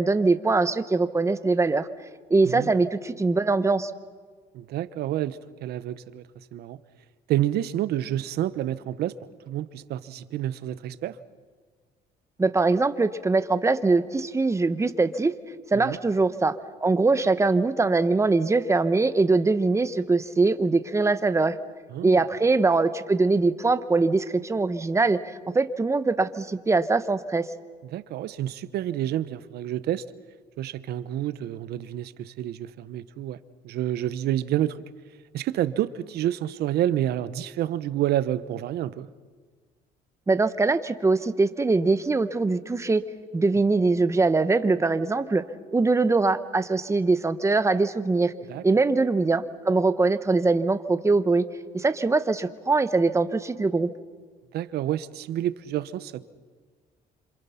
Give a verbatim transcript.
donne des points à ceux qui reconnaissent les valeurs et ça, Mmh. ça met tout de suite une bonne ambiance. D'accord, ouais, le truc à l'aveugle, ça doit être assez marrant. Tu as une idée sinon de jeux simples à mettre en place pour que tout le monde puisse participer même sans être expert? Bah, par exemple, tu peux mettre en place le qui suis-je gustatif, ça marche Ouais, toujours ça. En gros, chacun goûte un aliment les yeux fermés et doit deviner ce que c'est ou décrire la saveur. Et ah, après, ben, tu peux donner des points pour les descriptions originales. En fait, tout le monde peut participer à ça sans stress. d'accord, ouais, c'est une super idée, j'aime bien, faudrait que je teste. Tu vois, chacun goûte, heu, on doit deviner ce que c'est, les yeux fermés et tout, ouais. Je je visualise bien le truc. Est-ce que tu as d'autres petits jeux sensoriels, mais alors différents du goût à l'aveugle, pour varier un peu? Bah, dans ce cas-là, tu peux aussi tester les défis autour du toucher, deviner des objets à l'aveugle par exemple, ou de l'odorat, associer des senteurs à des souvenirs, et D'accord. même de l'ouïe, hein, comme reconnaître des aliments croqués au bruit. Et ça, tu vois, ça surprend et ça détend tout de suite le groupe. D'accord, ouais, stimuler plusieurs sens, ça